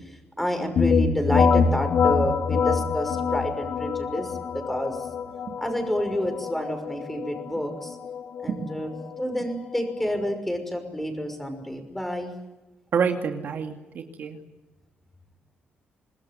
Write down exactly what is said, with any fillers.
I am really delighted that uh, we discussed Pride and Prejudice because, as I told you, it's one of my favorite books. And uh, till then, take care. We'll catch up later someday. Bye. All right then, bye. Take care.